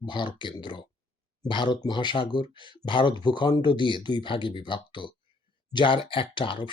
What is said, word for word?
ভরকেন্দ্র। ভারত মহাসাগর ভারত ভূখণ্ড দিয়ে দুই ভাগে বিভক্ত, যার একটা আরব